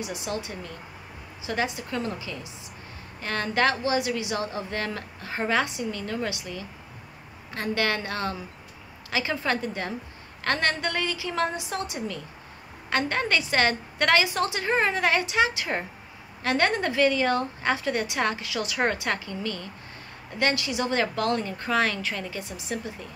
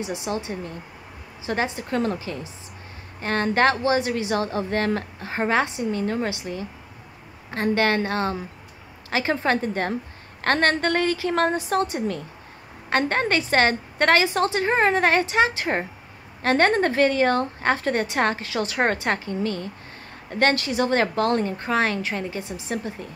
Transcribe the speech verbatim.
He's assaulted me. So that's the criminal case. And that was a result of them harassing me numerously. And then um, I confronted them. And then the lady came out and assaulted me. And then they said that I assaulted her and that I attacked her. And then in the video, after the attack, it shows her attacking me. Then she's over there bawling and crying, trying to get some sympathy.